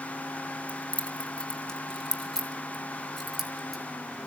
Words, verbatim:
(no speech)